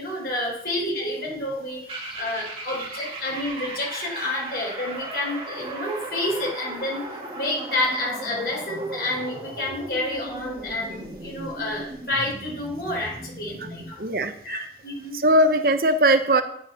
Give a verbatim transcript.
you know the failure, even though we uh, object I mean rejection are there, then we can you know face it and then make that as a lesson, and we can carry on and you know uh, try to do more actually in life. Yeah. So we can say, but